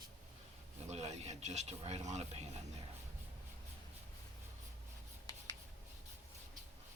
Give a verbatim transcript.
And look at that, he had just the right amount of paint in there.